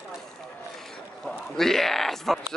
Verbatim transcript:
Yes!